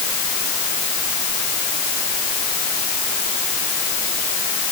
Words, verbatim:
(no speech)